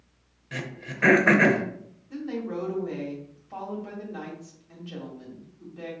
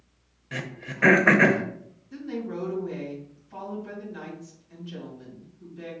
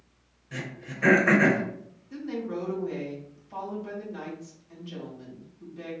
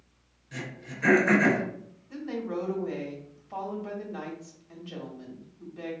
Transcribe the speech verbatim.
Then they rode away, followed by the knights and gentlemen, who begged